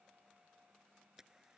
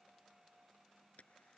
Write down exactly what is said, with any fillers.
(no speech)